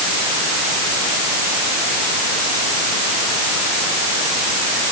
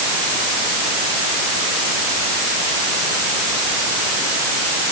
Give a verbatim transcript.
(no speech)